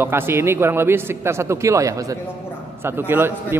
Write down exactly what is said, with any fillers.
Lokasi ini kurang lebih sekitar satu kilo ya, Pak Ustadz? Satu kilo, satu kilo